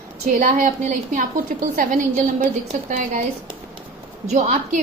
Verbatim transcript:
चेला है अपने लाइफ में। आपको ट्रिपल सेवन एंजल नंबर दिख सकता है गाइस, जो आपके